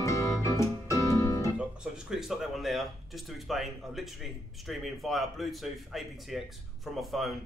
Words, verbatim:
So, so just quickly stop that one there, just to explain, I'm literally streaming via Bluetooth A P T X from my phone